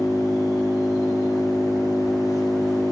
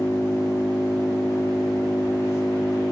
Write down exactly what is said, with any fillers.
(no speech)